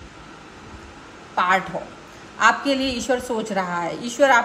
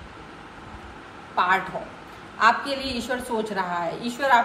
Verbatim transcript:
Part हो। आपके लिए ईश्वर सोच रहा है, ईश्वर